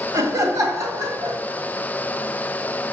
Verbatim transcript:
(no speech)